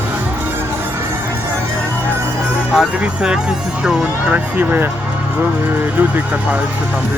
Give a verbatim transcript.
А дивіться, які ще красиві люди катаються там.